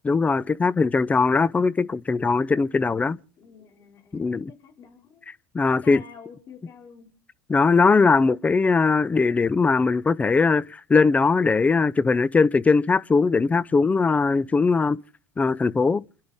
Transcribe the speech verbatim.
Đúng rồi, cái tháp hình tròn tròn đó, có cái cái cục tròn tròn ở trên trên đầu đó. À, à, à, Ừ. cái tháp đó À, thì cao, siêu cao luôn. đó nó là một cái à, địa điểm mà mình có thể à, lên đó để à, chụp hình ở trên, từ trên tháp xuống, đỉnh tháp xuống à, xuống à, à, thành phố.